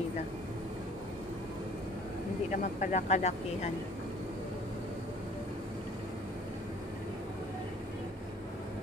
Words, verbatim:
nila. Hindi naman pala kalakihan.